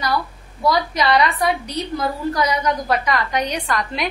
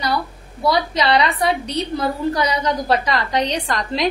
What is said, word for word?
Now बहुत प्यारा सा डीप मरून कलर का दुपट्टा आता है ये साथ में।